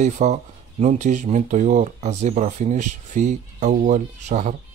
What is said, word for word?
كيف ننتج من طيور الزبرة فينيش في أول شهر